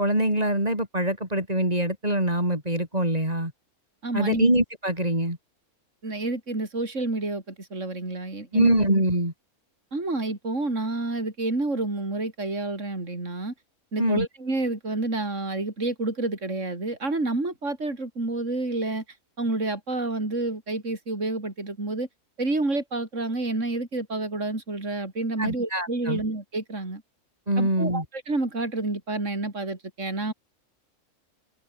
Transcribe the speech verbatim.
குழந்தைங்களா இருந்தா இப்ப பழக்கப்படுத்த வேண்டிய இடத்துல நாம இப்ப இருக்கோம் இல்லையா? ஆமா. அத நீங்க நீங்க எப்படி பார்க்குறீங்க? ந எதுக்கு இந்த சோஷியல் மீடியாவ பத்தி சொல்ல வரீங்களா? எ ம், என்னுடைய ம். ஆமா. இப்போ நான் இதுக்கு என்ன ஒரு மு முறை கையாளுறேன் அப்டின்னா, இந்த ம். குழந்தைங்க இதுக்கு வந்து நான் அதிகப்படியே குடுக்குறது கிடையாது. ஆனா நம்ம பார்த்துட்டு இருக்கும்போது, இல்ல அவங்களுடைய அப்பா வந்து கைபேசி உபயோகப்படுத்திட்டு இருக்கும்போது, பெரியவங்களே பார்க்குறாங்க. என்ன எதுக்கு இத பார்க்கக்கூடாதுன்னு சொல்ற? அப்டின்ற மாரி ஒரு அதுதான், அதான். கேள்விகள் வந்து அவங்க கேட்குறாங்க. அப்போ ம். அவங்கள்ட்ட நம்ம காட்டுறது, இங்க பாரு நான் என்ன பார்த்துட்டுருக்கேன். நான்